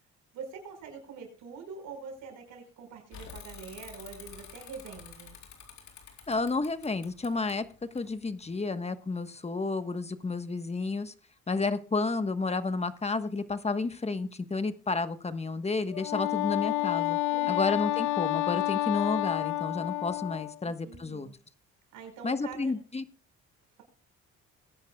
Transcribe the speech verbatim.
Você consegue comer tudo ou você é daquela que compartilha com a galera ou às vezes até revende? Não, eu não revendo. Tinha uma época que eu dividia, né, com meus sogros e com meus vizinhos, mas era quando eu morava numa casa que ele passava em frente, então ele parava o caminhão dele e deixava tudo na minha casa. Agora não tem como, agora eu tenho que ir num lugar, então eu já não posso mais trazer para os Entendi. outros. Ah, então o Mas eu cara aprendi